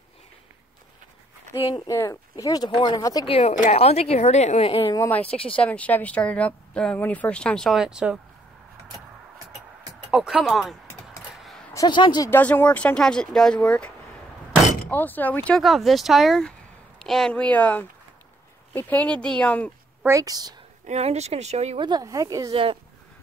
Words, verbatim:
The, uh, here's the horn. I think you, yeah, I don't think you heard it in when my sixty-seven Chevy started up uh, when you first time saw it. So, oh come on! Sometimes it doesn't work. Sometimes it does work. Also, we took off this tire, and we uh, we painted the um brakes. And I'm just gonna show you where the heck is that.